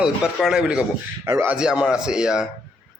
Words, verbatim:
উৎপাত কৰা নাই বুলি ক'ব। আৰু আজি আমাৰ আছে এয়া